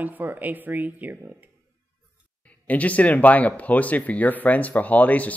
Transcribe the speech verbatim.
for a free yearbook. Interested in buying a poster for your friends for holidays or